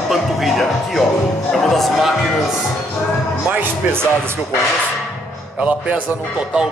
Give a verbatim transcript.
Panturrilha aqui, ó, é uma das máquinas mais pesadas que eu conheço. Ela pesa no total